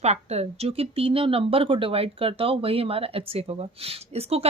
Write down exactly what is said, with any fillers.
Factor जो कि तीनों नंबर को डिवाइड करता हो वही हमारा एच सी एफ होगा। इसको